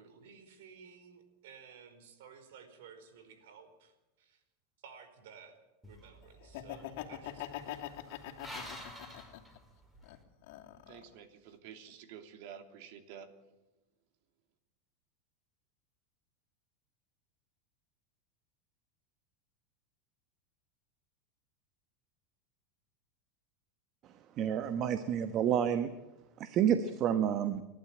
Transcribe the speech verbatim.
Living, and stories like yours really help spark that remembrance. So, thanks, Matthew, for the patience to go through that. I appreciate that. Yeah, it reminds me of the line, I think it's from um,